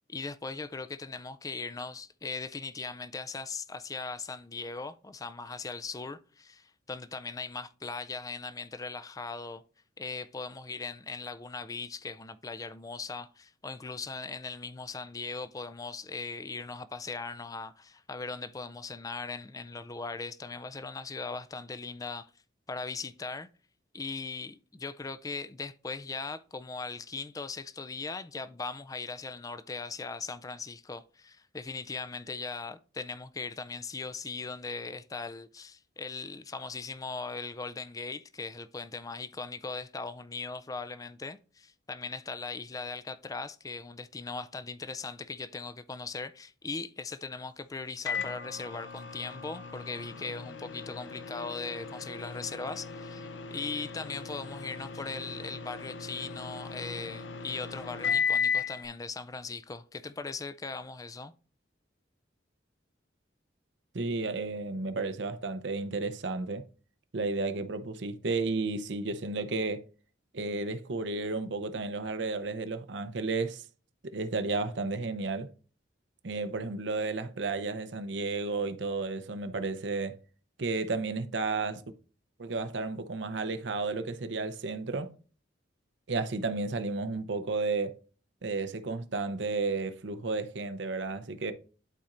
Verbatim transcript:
Y después yo creo que tenemos que irnos eh, definitivamente hacia, hacia San Diego, o sea, más hacia el sur, donde también hay más playas, hay un ambiente relajado. Eh, podemos ir en, en Laguna Beach, que es una playa hermosa, o incluso en, en el mismo San Diego podemos eh, irnos a pasearnos a, a ver dónde podemos cenar en, en los lugares. También va a ser una ciudad bastante linda para visitar. Y yo creo que después ya, como al quinto o sexto día, ya vamos a ir hacia el norte, hacia San Francisco. Definitivamente ya tenemos que ir también sí o sí donde está el, el famosísimo el Golden Gate, que es el puente más icónico de Estados Unidos probablemente. También está la isla de Alcatraz, que es un destino bastante interesante que yo tengo que conocer y ese tenemos que priorizar para reservar con tiempo porque vi que es un poquito complicado de conseguir las reservas. Y también podemos irnos por el, el barrio chino eh, y otros barrios icónicos también de San Francisco. ¿Qué te parece que hagamos eso? Sí, eh, me parece bastante interesante la idea que propusiste y sí, yo siento que eh, descubrir un poco también los alrededores de Los Ángeles estaría bastante genial. Eh, por ejemplo, de las playas de San Diego y todo eso, me parece que también está, su- porque va a estar un poco más alejado de lo que sería el centro. Y así también salimos un poco de, de ese constante flujo de gente, ¿verdad? Así que